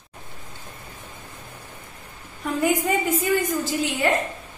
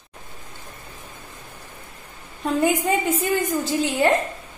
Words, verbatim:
हमने इसमें पिसी हुई सूजी ली है